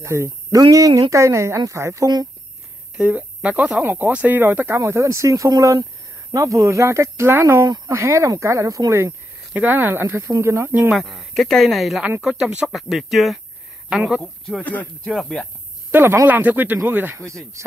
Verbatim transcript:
Thì đương nhiên những cây này anh phải phun. Thì đã có thảo mộc cỏ si rồi, tất cả mọi thứ anh xuyên phun lên. Nó vừa ra cái lá non, nó hé ra một cái là nó phun liền. Những cái lá này anh phải phun cho nó. Nhưng mà à. cái cây này là anh có chăm sóc đặc biệt chưa? Anh có chưa chưa chưa đặc biệt. Tức là vẫn làm theo quy trình của người ta. Quy trình.